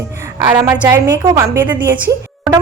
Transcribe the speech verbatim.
আর আমার জায়ের মেয়েকেও বেঁধে দিয়েছি।